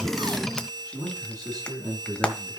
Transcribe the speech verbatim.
She went to her sister and presented the